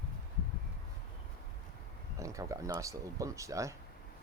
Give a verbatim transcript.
I think I've got a nice little bunch there.